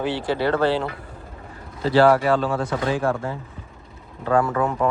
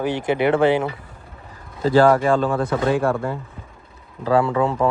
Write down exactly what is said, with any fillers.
ਵੀ ਕੇ डेढ़ बजे ਨੂੰ ਤੇ ਜਾ ਕੇ ਆਲੂਆਂ ਤੇ ਸਪਰੇਅ ਕਰਦੇ ਆਂ। Drum drum